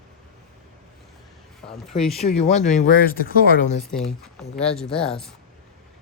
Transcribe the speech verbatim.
I'm pretty sure you're wondering where's the card on this thing. I'm glad you've asked.